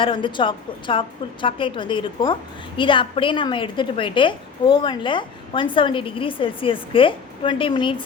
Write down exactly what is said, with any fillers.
வந்து சாக்கு சாக்கு சாக்லேட் வந்து இருக்கும். இதை அப்படியே நம்ம எடுத்துகிட்டு போயிட்டு ஓவனில் one seventy degree செல்சியஸ்க்கு twenty minutes